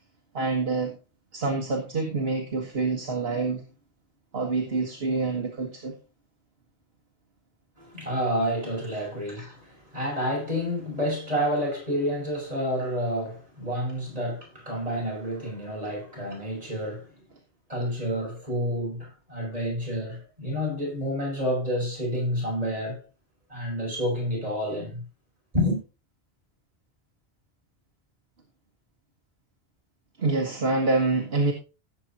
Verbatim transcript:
And uh, some subject make you feel alive uh, with history and culture. Uh, I totally agree. And I think best travel experiences are uh, ones that combine everything, you know, like uh, nature, culture, food, adventure, you know, the moments of just sitting somewhere and uh, soaking it all in. Yes, and um, I mean